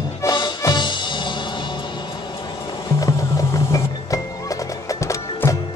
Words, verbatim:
(no speech)